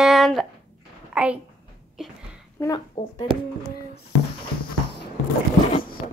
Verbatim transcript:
And I, I'm gonna open this. Open this up.